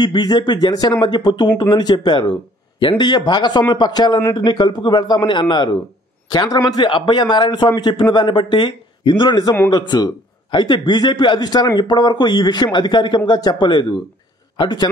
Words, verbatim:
BJP Janasena మధ్య పొత్తు ఉంటుందని చెప్పారు. ఎన్డీఏ భాగస్వామ్య పక్షాలన్నింటినీ కలుపుకు వెళ్తామని అన్నారు. కేంద్ర మంత్రి అబ్బయ్య నారాయణ స్వామి చెప్పిన దాన్ని బట్టి ఇందులో నిజం ఉండొచ్చు. అయితే బీజేపీ అధిష్టానం ఇప్పటి వరకు ఈ విషయం అధికారికంగా చెప్పలేదు. అటు